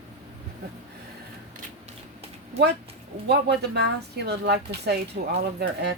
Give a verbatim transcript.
What what would the masculine like to say to all of their ex